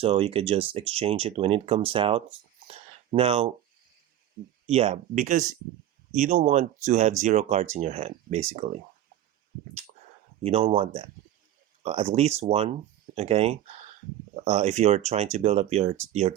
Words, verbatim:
so you could just exchange it when it comes out. Now, yeah, because you don't want to have zero cards in your hand, basically. You don't want that. Uh, at least one, okay? Uh, if you're trying to build up your your